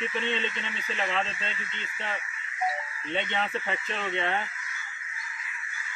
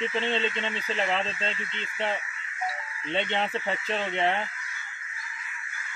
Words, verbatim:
तो नहीं है, लेकिन हम इसे लगा देते हैं क्योंकि इसका लेग यहाँ से फ्रैक्चर हो गया है।